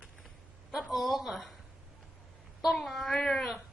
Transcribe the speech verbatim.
ต้นโอ๊กอะต้นไม้อะ